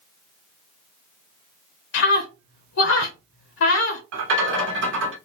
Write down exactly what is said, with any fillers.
Ha! Wah!